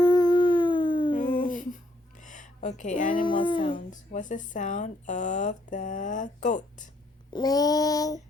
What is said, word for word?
Okay, animal sounds. What's the sound of the goat? Meh.